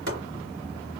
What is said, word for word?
(no speech)